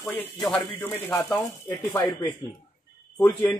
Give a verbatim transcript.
को ये जो हर वीडियो में दिखाता हूँ एट्टी फाइव रुपीज की फुल चेन